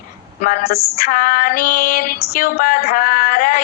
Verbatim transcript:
मत्स्थानेत्युपधारय